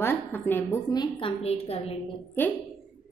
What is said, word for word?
अपने बुक में कंप्लीट कर लेंगे। ओके।